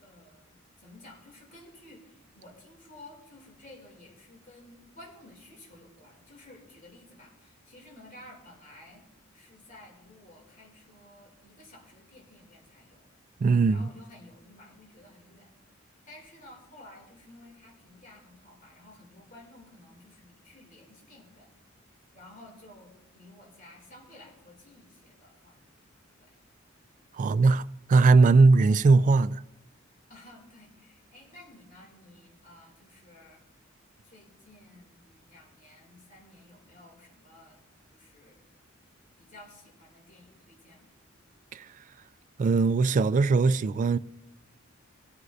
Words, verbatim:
呃，怎么讲？就是根据我听说，就是这个也是跟观众的需求有关。就是举个例子吧，其实哪吒二本来是在离我开车一个小时的电电影院才有，然后我嗯就很犹豫嘛，因为觉得很远。但是呢，后来就是因为它评价很好嘛，然后很多观众可能就是去联系电影院，然后就离我家相对来说近一些的哈。对。哦，那那还蛮人性化的。啊，对。哎，那你呢？你啊、呃就是最近两年、三年有没有什么就是比较喜欢的电影推荐吗？嗯，我小的时候喜欢